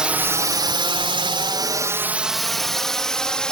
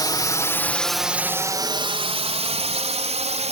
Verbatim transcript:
(no speech)